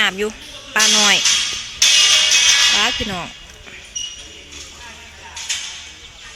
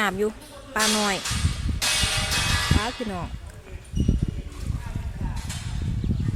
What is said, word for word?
น้ำอยู่ปลาหน่อยปลาพี่น้อง